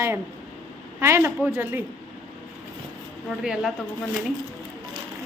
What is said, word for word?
Hi ಅನ್ನ hi ಅನ್ನಪ್ಪು ಜಲ್ದಿ ನೋಡ್ರಿ ಎಲ್ಲ ತೊಗೊಂಬಂದಿನಿ.